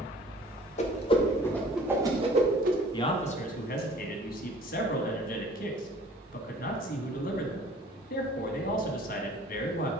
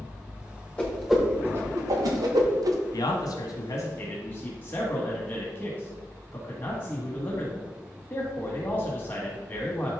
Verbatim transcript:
The officers who hesitated received several energetic kicks, but could not see who delivered them. Therefore, they also decided, very wisely,